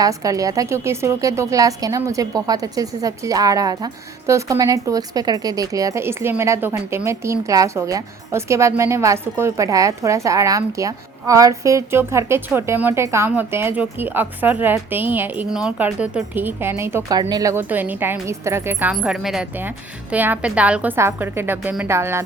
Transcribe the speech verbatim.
Class कर लिया था, क्योंकि शुरू के दो क्लास के ना मुझे बहुत अच्छे से सब चीज़ आ रहा था, तो उसको मैंने टू एक्स पे करके देख लिया था, इसलिए मेरा दो घंटे में तीन क्लास हो गया। उसके बाद मैंने वासु को भी पढ़ाया, थोड़ा सा आराम किया और फिर जो घर के छोटे मोटे काम होते हैं जो कि अक्सर रहते ही हैं, इग्नोर कर दो तो ठीक है, नहीं तो करने लगो तो एनी टाइम इस तरह के काम घर में रहते हैं। तो यहाँ पे दाल को साफ़ करके डब्बे में डालना